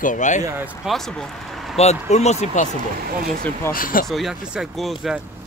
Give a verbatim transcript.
right? Yeah, it's possible. But almost impossible. Almost impossible. So you have to set goals that